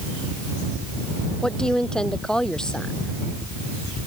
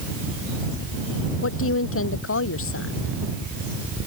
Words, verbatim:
What do you intend to call your son?